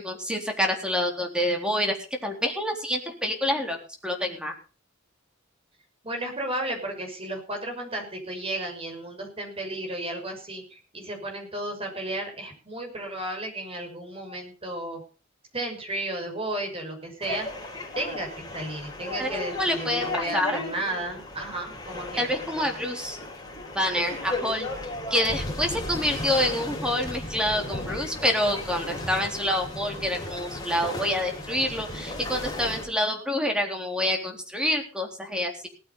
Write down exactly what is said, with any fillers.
sin sacar a su lado de The Void, así que tal vez en las siguientes películas lo exploten más. Bueno, es probable porque si los Cuatro Fantásticos llegan y el mundo está en peligro y algo así, y se ponen todos a pelear, es muy probable que en algún momento Sentry o The Void o lo que sea tenga que salir, tenga que decir, ¿cómo le puede no pasar? Nada. Ajá, como que... Tal vez como a Bruce Banner, a Hulk, que después se convirtió en un Hulk mezclado con Bruce, pero cuando estaba en su lado Hulk era como su lado voy a destruirlo, y cuando estaba en su lado Bruce era como voy a construir cosas y así.